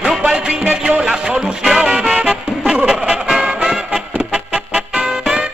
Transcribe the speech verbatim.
Lupo al fin me dio la solución.